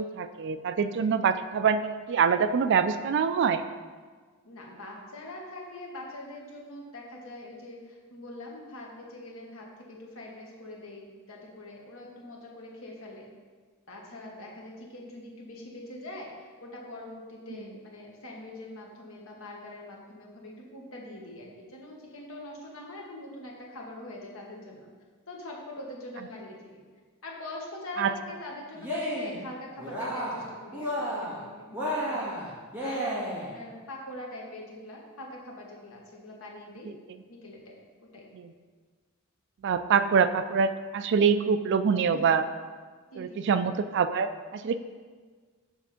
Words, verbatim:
থাকে, তাদের জন্য বাকি খাবার নিয়ে কি আলাদা কোনো ব্যবস্থা নেওয়া হয়? না, বাচ্চারা থাকলে বাচ্চাদের জন্য দেখা যায় ওই যে বললাম ভাত বেঁচে গেলে ভাত থেকে একটু ফ্রাইড রাইস করে দেই। যাতে করে ওরাও একটু মজা করে খেয়ে ফেলে। তাছাড়া দেখা যায় চিকেন যদি একটু বেশি বেঁচে যায়, ওটা পরবর্তীতে হুম। মানে স্যান্ডউইচের মাধ্যমে বা বার্গারের মাধ্যমে ওভাবে একটু পুরটা দিয়ে দিই আরকি। যেন চিকেনটাও নষ্ট না হয় এবং নতুন একটা খাবারও হয়ে যায় তাদের জন্য। তো ঝটপট ওদের জন্য আচ্ছা, বানিয়ে ফেলি। আর বয়স্ক যারা আচ্ছা। থাকে তাদের জন্য আসলে Yay! হালকা খাবারটাই দেওয়ার Hurrah! চেষ্টা করি আরকি। যেমন Wah! Wah! Yeah! আপনার পাকোড়া টাইপের যেগুলা, হালকা খাবার যেগুলা আছে ওগুলা বানিয়ে দেই জি, জি, বিকেলের টাইমে ওটাই। জি। বা পাকোড়া, পাকোড়া আসলেই খুব লোভনীয় বা জি, জি। রুচিসম্মত খাবার। আসলে